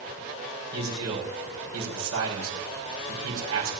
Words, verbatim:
He's ill. He's a scientist. He keeps asking